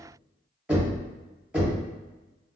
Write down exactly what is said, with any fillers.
(no speech)